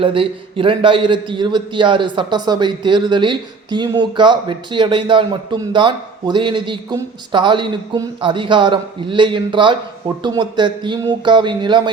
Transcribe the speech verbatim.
இரண்டாயிரத்தி இருபத்தி ஆறு சட்டசபை தேர்தலில் திமுக வெற்றியடைந்தால் மட்டும்தான் உதயநிதிக்கும் ஸ்டாலினுக்கும் அதிகாரம், இல்லை என்றால் ஒட்டுமொத்த திமுகவின் நிலைமை